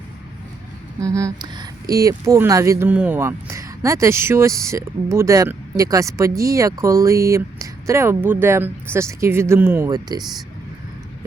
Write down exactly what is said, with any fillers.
Угу. І повна відмова. Знаєте, щось буде, якась подія, коли треба буде все ж таки відмовитись.